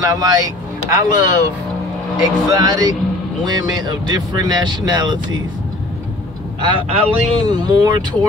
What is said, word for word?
I like, I love exotic women of different nationalities. I, I lean more towards